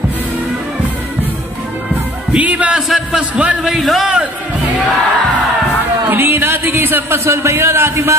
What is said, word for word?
Viva San Pascual Bailon! Hiliin natin kay San Pascual Bailon ating